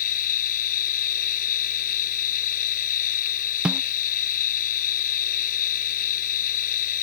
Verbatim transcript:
(no speech)